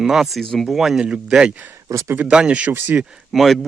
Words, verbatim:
націй, зомбування людей, розповідання, що всі мають бути